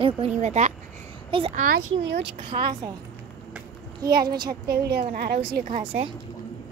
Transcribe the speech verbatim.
मेरे को नहीं पता। इस आज की वीडियो खास है कि आज मैं छत पे वीडियो बना रहा हूँ, इसलिए खास है।